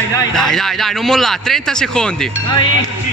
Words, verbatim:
Dai, dai, dai, non mollare, trenta secondi. Dai.